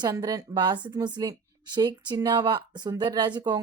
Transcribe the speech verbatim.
Chandran, Basit Muslim, Sheikh Chinnava, Sundarraj കോങ്ങ